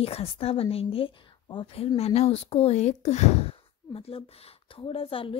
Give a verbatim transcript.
खस्ता बनेंगे और फिर मैंने उसको एक मतलब थोड़ा सा आलू